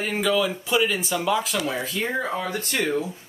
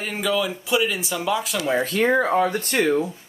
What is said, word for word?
I didn't go and put it in some box somewhere. Here are the two